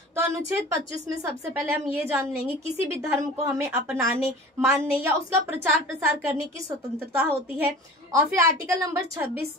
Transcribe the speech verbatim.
तो अनुच्छेद पच्चीस में सबसे पहले हम ये जान लेंगे किसी भी धर्म को हमें अपनाने, मानने या उसका प्रचार प्रसार करने की स्वतंत्रता होती है। और फिर आर्टिकल नंबर छब्बीस